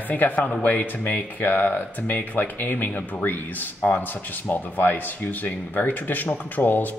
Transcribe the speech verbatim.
I think I found a way to make uh, to make like aiming a breeze on such a small device using very traditional controls,